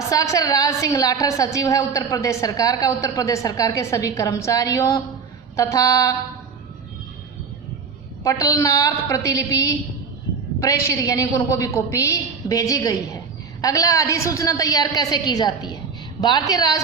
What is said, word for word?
हस्ताक्षर राज सिंह लाठर सचिव है उत्तर प्रदेश सरकार का। उत्तर प्रदेश सरकार के सभी कर्मचारियों तथा पटलनार्थ प्रतिलिपि प्रेषित यानी कि उनको भी कॉपी भेजी गई है। अगला अधिसूचना तैयार कैसे की जाती है। भारतीय राज